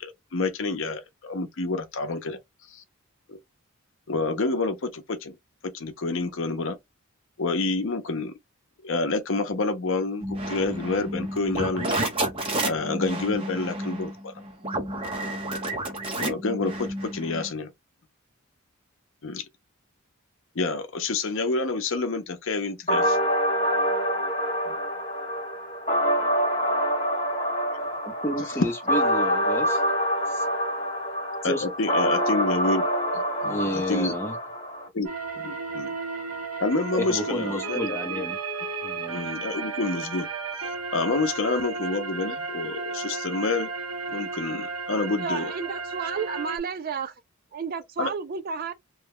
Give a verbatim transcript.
machine ja am pi wara taban kede wa gaga bala pochi pochi pochi de koinin kon bura wa i mumkin ya nek ma khabala buang ko tiga mer ben ko nyal anga jibel ben lakin bur bala wa gaga bala pochi pochi ni yasane ya o shusanya wala na bisallam ta kay intikaf Can you finish video, guys? I think I think they will. Yeah. I think. I remember مشكلة. مسؤول علينا. أمم بكون مسؤول. آه ما مشكلة أنا ممكن واقف هنا وسوستر مير ممكن أنا بدي. عندك سؤال؟ ما لا يا أخي. عندك سؤال قلتها.